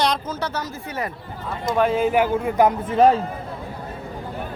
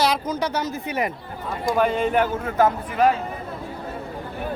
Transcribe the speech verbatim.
আর কোনটা দাম দিছিলেন? আর তো ভাই এই লাখ দাম দিছি ভাই।